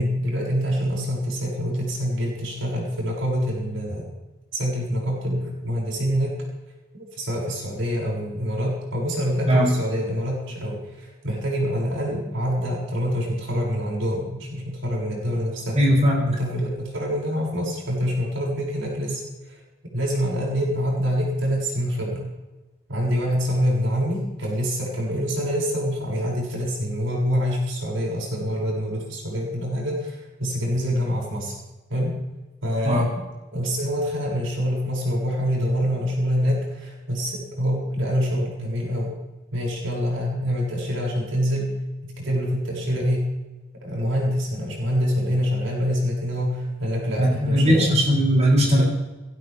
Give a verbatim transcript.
دلوقتي انت عشان اصلا تسافر وتتسجل تشتغل في نقابة ال تسجل في نقابة المهندسين هناك، في سواء في السعودية أو الإمارات، أو بص أنا بتأكد من نعم. السعودية، الإمارات مش أوي، محتاج يبقى على الأقل عدى، طالما أنت مش متخرج من عندهم، مش مش متخرج من الدولة نفسها، ايوه أنت فاهمك. متخرج من جامعة في مصر، فأنت مش معترف بيك هناك لسه، لازم على الأقل يبقى عدى عليك تلات سنين خبرة. عندي واحد صاحبي ابن عمي كان لسه كان بقاله سنة لسه وخ- بيعدي الثلاث سنين، هو هو عايش في السعودية أصلا، هو الواد مولود في السعودية وكل حاجة، بس كان نزل جامعة في مصر، فاهم؟ ف اه بس هو اتخنق من الشغل في مصر، وهو حاول يدور له على شغل هناك، بس هو لقى له شغل جميل أوي، ماشي يلا ها اعمل تأشيرة عشان تنزل، يتكتب له في التأشيرة إيه؟ مهندس. أنا مش مهندس ولا إيه؟ أنا شغال بقالي سنتين أهو. قال لك لا ما إحنا مش جيتش هنقبل. عشان بقى نشتغل.